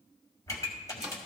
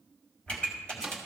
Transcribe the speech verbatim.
(no speech)